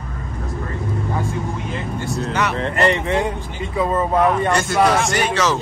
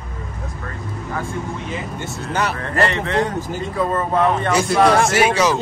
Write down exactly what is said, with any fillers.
That's crazy. I see where we at. This is yeah, not man. Hey, man. Focus, nigga. Eco Worldwide, we outside. This is the Cinco.